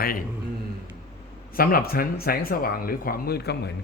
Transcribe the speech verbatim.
สำหรับฉันแสงสว่างหรือความมืดก็เหมือน